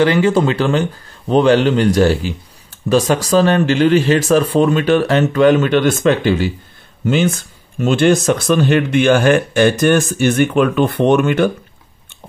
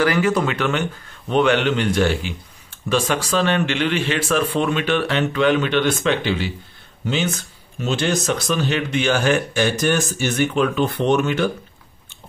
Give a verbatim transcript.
करेंगे तो मीटर में वो वैल्यू मिल जाएगी। The suction and delivery heads are four metre and twelve metre respectively. Means मुझे सक्शन हेड दिया है H S is equal to four metre